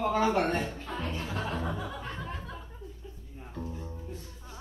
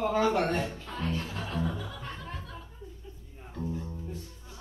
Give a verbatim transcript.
わからんからね。